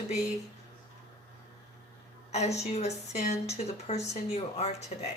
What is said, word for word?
to be as you ascend to the person you are today.